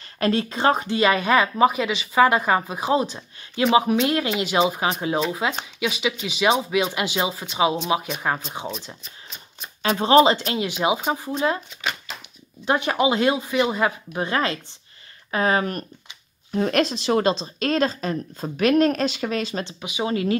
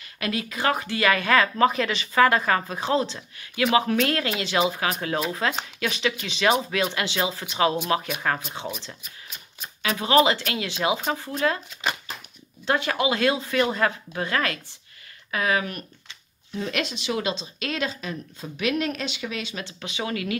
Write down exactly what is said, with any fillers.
En die kracht die jij hebt, mag jij dus verder gaan vergroten. Je mag meer in jezelf gaan geloven. Je stukje zelfbeeld en zelfvertrouwen mag je gaan vergroten. En vooral het in jezelf gaan voelen, dat je al heel veel hebt bereikt. Um, nu is het zo dat er eerder een verbinding is geweest met de persoon die niet